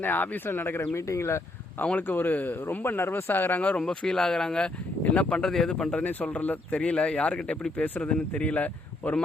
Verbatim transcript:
ஆஃபீஸில் நடக்கிற மீட்டிங்கில் அவங்களுக்கு ஒரு ரொம்ப நர்வஸ் ஆகுறாங்க, ரொம்ப ஃபீல் ஆகுறாங்க. என்ன பண்ணுறது ஏது பண்ணுறதுன்னு சொல்கிறல தெரியல, யாருக்கிட்ட எப்படி பேசுகிறதுன்னு தெரியல. ஒரு